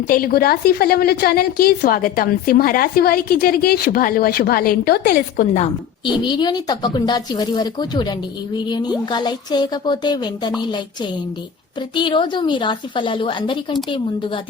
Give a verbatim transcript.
తెలుగు రాశి ఫలముల ఛానల్ కి స్వాగతం. సింహరాశి వారికి జరిగే శుభాలు అశుభాలేంటో తెలుసుకుందాం. ఈ వీడియోని తప్పకుండా చివరి వరకు చూడండి. ఈ వీడియోని ఇంకా లైక్ చేయకపోతే వెంటనే లైక్ చేయండి. ప్రతిరోజు మీ రాశి ఫలాలు అందరికంటే ముందుగా